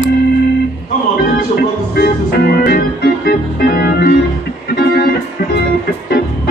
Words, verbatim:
Come on, greet your brothers and sisters this morning.